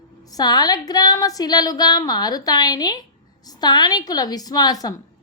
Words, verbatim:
సాలగ్రామ శిలలుగా మారుతాయని స్థానికుల విశ్వాసం.